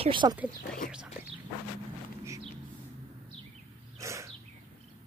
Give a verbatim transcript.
hear something. I hear something.